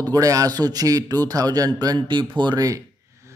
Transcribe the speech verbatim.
गुड़े आसूची two thousand twenty four रे